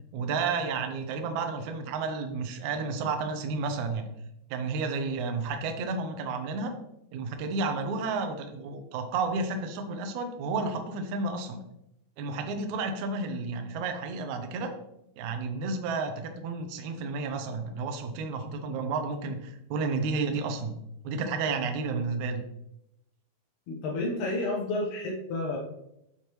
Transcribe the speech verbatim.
وده يعني تقريبا بعد ما الفيلم اتعمل مش اقل من سبع ثمان سنين مثلا يعني. كان هي زي محاكاه كده هم كانوا عاملينها، المحاكاه دي عملوها وت- وتوقعوا بيها فيلم الثقب الاسود، وهو اللي حطوه في الفيلم اصلا. المحاكاه دي طلعت شبه ال... يعني شبه الحقيقه بعد كده، يعني بنسبه تكاد تكون تسعين في المية مثلا، اللي هو الصورتين لو حطيتهم جنب بعض ممكن تقول ان دي هي دي اصلا. ودي كانت حاجه يعني عجيبه بالنسبه لي. طب انت ايه افضل حتة